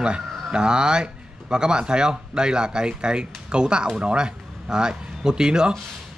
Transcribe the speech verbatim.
này. Đấy. Và các bạn thấy không? Đây là cái cái cấu tạo của nó này. Đấy. Một tí nữa